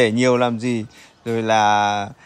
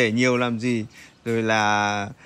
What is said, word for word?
Để nhiều làm gì, rồi là